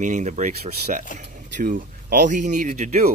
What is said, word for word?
meaning the brakes were set. To all he needed to do